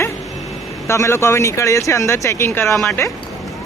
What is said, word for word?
તો અમે લોકો હવે નીકળીએ છીએ અંદર ચેકિંગ કરવા માટે.